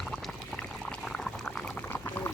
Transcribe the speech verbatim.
(no speech)